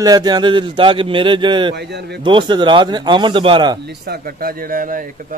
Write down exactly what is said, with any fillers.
लेते आंदे ताकि मेरे जो दोस्त हज़रात ने आमन दोबारा लिस्सा कट्टा जेड़ा है ना एक